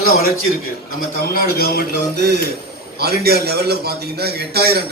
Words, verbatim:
வளர்ச்சி இருக்கு. நம்ம தமிழ்நாடு கவர்மெண்ட்ல வந்து ஆல் இண்டியா லெவல்ல பாத்தீங்கன்னா எட்டாயிரம்